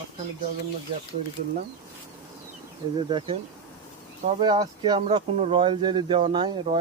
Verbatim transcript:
মাঝখানে দেওয়ার জন্য গ্যাপ তৈরি করলাম, এই যে দেখেন। তবে আজকে আমরা কোনো রয়্যাল জেলি দেওয়া নাই।